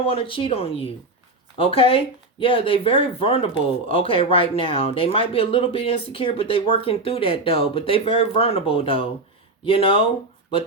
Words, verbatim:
want to cheat on you. Okay? Yeah, they're very vulnerable, okay, right now. They might be a little bit insecure, but they're working through that, though. But they're very vulnerable, though. You know? But